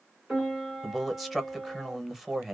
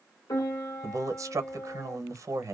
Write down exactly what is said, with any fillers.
The bullet struck the colonel in the forehead.